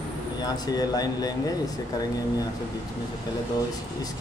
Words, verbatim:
यहाँ से ये लाइन लेंगे, इसे करेंगे हम यहाँ से बीच में से पहले दो इस, इसके